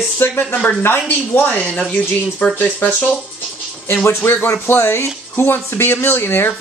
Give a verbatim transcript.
Segment number ninety-one of Eugene's birthday special, in which we're going to play Who Wants to Be a Millionaire?